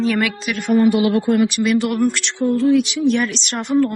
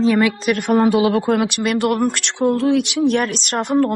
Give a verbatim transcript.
Yemekleri falan dolaba koymak için, benim dolabım küçük olduğu için yer israfım da